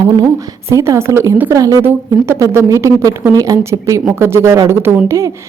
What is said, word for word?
అవును సీత అసలు ఎందుకు రాలేదు ఇంత పెద్ద మీటింగ్ పెట్టుకుని అని చెప్పి ముఖర్జీ గారు అడుగుతూ ఉంటే